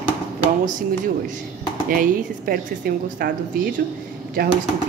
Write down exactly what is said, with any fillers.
pro almocinho de hoje. E é isso, espero que vocês tenham gostado do vídeo de arroz com